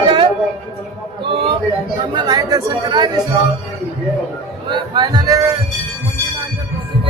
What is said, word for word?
तो તમને લાઈવ દર્શન કરાવીશું. ફાઇનલી મંદિરના અંદર પહોંચી